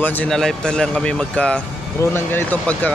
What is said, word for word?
Once in a lifetime lang kami magkaroon ng ganitong pagkakataon.